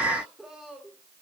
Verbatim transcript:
(no speech)